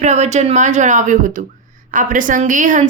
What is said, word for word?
પ્રવચનમાં જણાવ્યું હતું. આ પ્રસંગે હંસ